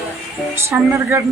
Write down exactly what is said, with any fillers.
সামনের গেট